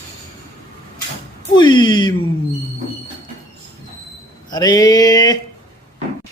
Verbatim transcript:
उई, अरे